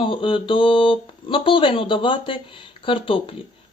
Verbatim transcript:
до, наполовину давати картоплі.